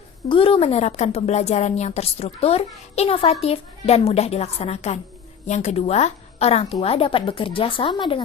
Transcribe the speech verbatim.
Guru menerapkan pembelajaran yang terstruktur, inovatif, dan mudah dilaksanakan. Yang kedua, orang tua dapat bekerja sama dengan